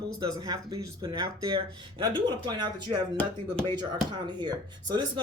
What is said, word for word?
Doesn't have to be, just put it out there. And I do want to point out that you have nothing but major arcana here. So this is going